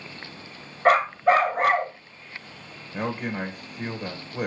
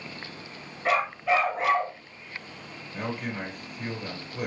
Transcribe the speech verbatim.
Now again I feel that flip.